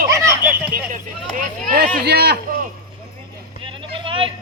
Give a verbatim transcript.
Eh, sudah.